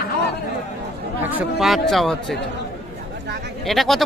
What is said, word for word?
একশো পাঁচ চাওয়া হচ্ছে এটা। এটা কত